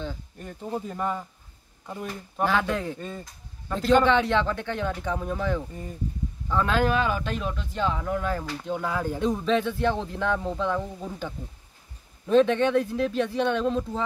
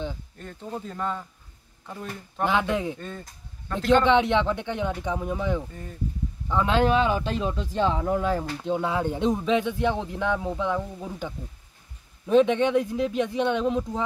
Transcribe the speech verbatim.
Eh, tuguthie na karui na ndege. Eh. Nikio ngari yakwa ndikayona ndikamunyoma yo. Eh. Ona nyo arota iroto cia wana nae muite ona haria. Riu mbeca cia guthie na Mombasa guruta ku. Nwe ndege tha ici ni mbia cigana niguo mutu